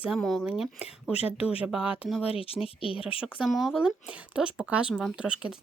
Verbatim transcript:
замовлення. Уже дуже багато новорічних іграшок замовили, тож покажемо вам трошки